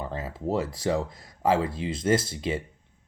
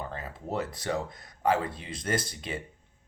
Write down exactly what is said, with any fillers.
our amp would. So I would use this to get